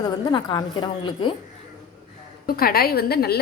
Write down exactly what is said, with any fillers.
அதை வந்து நான் காமிக்கிறேன் உங்களுக்கு. கடாய் வந்து நல்ல